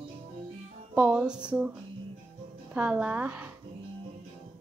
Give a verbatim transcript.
posso falar